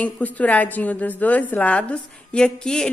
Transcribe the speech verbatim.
costuradinho dos dois lados, e aqui ele